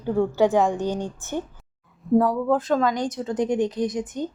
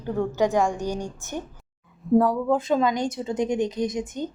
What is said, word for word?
একটু দুধটা জাল দিয়ে নিচ্ছি। নববর্ষ মানেই ছোট থেকে দেখে এসেছি